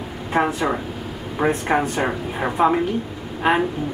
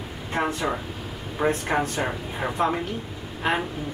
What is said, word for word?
cancer, breast cancer in her family, and in